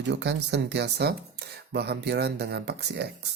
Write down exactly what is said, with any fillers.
Tunjukkan sentiasa berhampiran dengan paksi X.